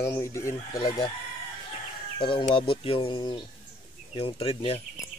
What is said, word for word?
Kailangan mo idiin talaga para umabot yung yung thread niya.